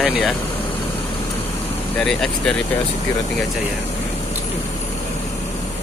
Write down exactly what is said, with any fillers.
Ini ya, dari X dari P O City Road Tinggajaya.